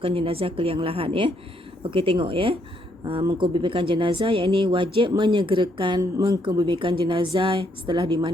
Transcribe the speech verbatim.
jenazah ke liang lahat ya. Okey, tengok ya. Uh, mengkebumikan jenazah, yang ini wajib menyegerakan mengkebumikan jenazah setelah dimandikan.